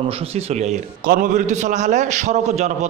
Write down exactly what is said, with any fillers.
কর্মসূচি চলিয়ে কর্মবিরতি চলা হলে সড়ক ও জনপথ